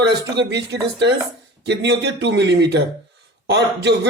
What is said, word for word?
और S to के बीच की डिस्टेंस कितनी होती है, टू मिलीमीटर। और जो